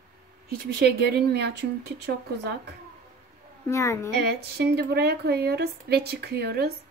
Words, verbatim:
Hiçbir şey görünmüyor çünkü çok uzak. Yani. Evet, şimdi buraya koyuyoruz ve çıkıyoruz.